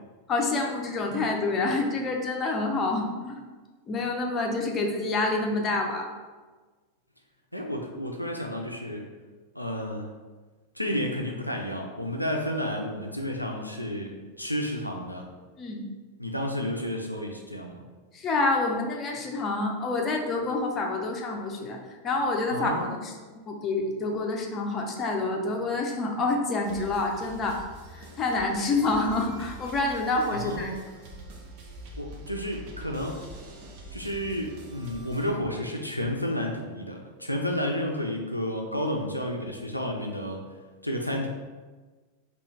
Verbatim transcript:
好羡慕这种态度呀，这个真的很好，没有那么就是给自己压力那么大吧。哎，我突我突然想到，就是，呃，这一点肯定不太一样。我们在芬兰，我们基本上是吃食堂的。嗯。你当时留学的时候也是这样吗？是啊，我们那边食堂，呃我在德国和法国都上过学，然后我觉得法国的哦，食我比德国的食堂好吃太多了。德国的食堂哦，简直了，真的太难吃了。我不知道你们那伙是哪哦，里？我就是可能就是嗯，我们这伙食是全芬兰统一的，全芬兰任何一个高等教育的学校里面的这个餐